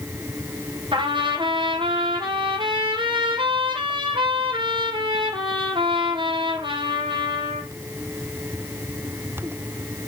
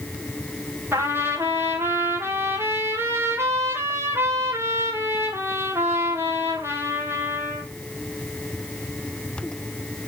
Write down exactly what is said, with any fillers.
(no speech)